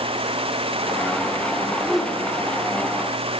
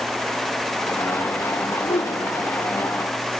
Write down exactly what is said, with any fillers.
(no speech)